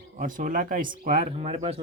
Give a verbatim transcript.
और सोलह का स्क्वायर हमारे पास